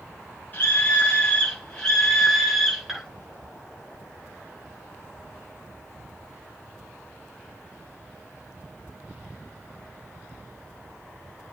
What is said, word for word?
(no speech)